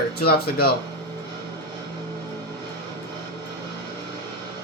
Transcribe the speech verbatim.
Two laps to go.